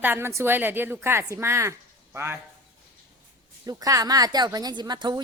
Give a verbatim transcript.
ตันมันสวยเลยเดี๋ยวลูกค้าสิมาไปลูกค้ามาเจ้าพะยังสิมาทู